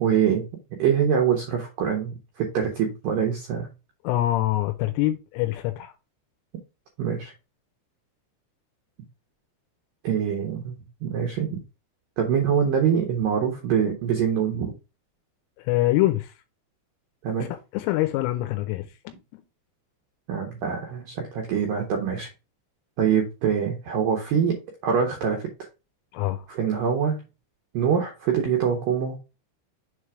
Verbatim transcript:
وإيه هي أول سورة في القرآن في الترتيب وليس؟ اه، ترتيب الفتح. ماشي. إيه ماشي. طب مين هو النبي المعروف ب- بذي النون؟ آه يونس. تمام. اسأل اسأل أي سؤال عندك أنا جاهز. آه، بقى شكلك إيه بقى؟ طب ماشي. طيب إيه، هو في آراء اختلفت اه. في إن هو نوح فضل يدعو قومه